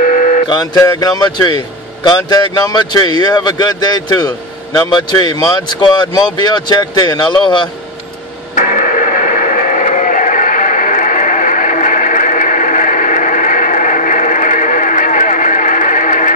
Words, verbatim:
Contact number three. Contact number three. You have a good day too. Number three. Mod Squad Mobile checked in. Aloha.